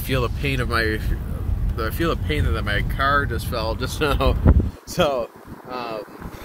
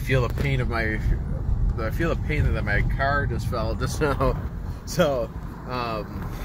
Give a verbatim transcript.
feel the pain of my, I feel the pain that my car just felt just now. So, um,